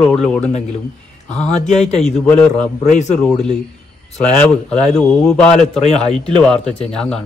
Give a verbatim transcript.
റോഡിൽ ഓടുന്നെങ്കിലും ആദ്യമായിട്ടാണ് ഇതുപോലെ റബ്ബറൈസ് റോഡിൽ സ്ലാബ്, അതായത് ഓവുപാലം ഇത്രയും ഹൈറ്റിൽ വാർത്തച്ച ഞാൻ കാണും.